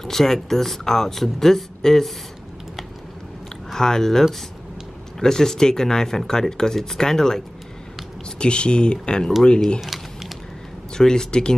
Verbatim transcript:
check this out. So this is how it looks. Let's just take a knife and cut it, because it's kind of like squishy and really it's really sticking